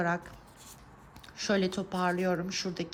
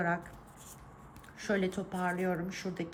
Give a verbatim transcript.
olarak şöyle toparlıyorum şuradaki